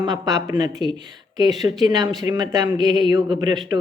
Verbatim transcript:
માં પાપ નથી કે શુચિનામ શ્રીમતામ ગેહે યોગ ભ્રષ્ટો